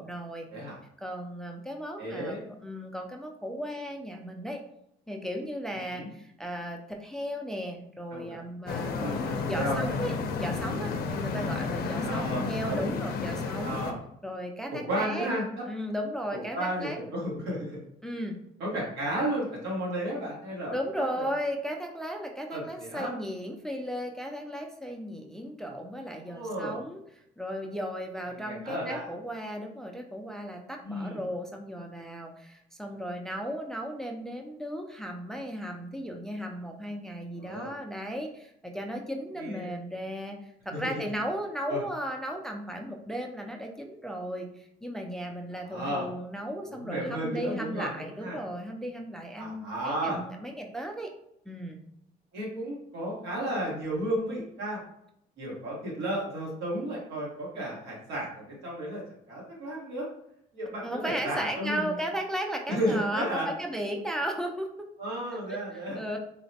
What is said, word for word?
rồi. Thế hả? Còn, ờ, cái món mà Hiểu. ừm, còn cái món khổ qua nhà mình ấy, thì, kiểu như Ừm là, hứm. ờ, thịt heo nè, rồi, ừm, ờ, giò sống Rồi. ấy, giò sống á, người ta gọi là giò sống thịt Ờ, heo đúng rồi, giò sống, ờ, rồi cá khổ thác qua nữa lác, ha? ừm, đúng rồi, Khổ cá thác qua thì lác. phải có Ừm. có cả cá luôn ở trong món đấy hả bạn? Hay là Đúng không đâu? rồi, cá thác lác là cá thác Ờ, lác thế xay á? nhuyễn, phi lê cá thác lác xay nhuyễn trộn với lại giò sống, Ờ. rồi dồi vào Nghe trong cái đã trái khổ vậy. qua đúng rồi, trái khổ qua là tách bỏ Ừm. rồ xong dồi vào, xong rồi nấu nấu nêm nếm nước, hầm ấy, hầm thí dụ như hầm một hai ngày gì Ờ. đó, đấy, rồi cho nó chín nó Nghe mềm ra. Thật ra thì nấu nấu, Ờ. ơ, nấu tầm khoảng một đêm là nó đã chín rồi, nhưng mà nhà mình là thường À, thường nấu xong cũng rồi đẹp hơn hâm chứ đi đâu, hâm đúng không? lại đúng Ha. rồi, hâm đi hâm lại ăn mấy ngày À! mấy ngày Tết ấy. Ừm. Nghe cũng có khá là nhiều hương vị ha, kiểu, có thịt lợn, giò sống lại còn có cả hải sản ở bên trong đấy là chả cá thác lác nữa. Liệu bạn có Hổng phải thể hải tả sản cho đâu, mình cá thác lác là cá ngọt, thế hông phải hả? cá biển đâu. Ơ, thế à, thế à? Ừ.